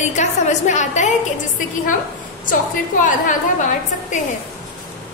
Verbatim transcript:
तरीका समझ में आता है कि जिससे कि हम चॉकलेट को आधा आधा बांट सकते हैं।